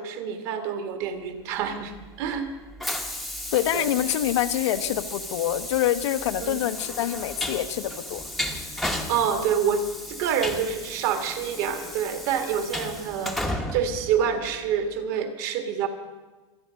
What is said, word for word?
吃米饭都有点晕碳。对，但是你们吃米饭其实也吃的不多，就是就是可能顿顿吃，但是每次也吃的不多。哦，对，我个人就是少吃一点，对，但有些人可能就习惯吃，就会吃比较